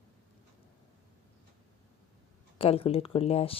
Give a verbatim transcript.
Calculate করলে আসে।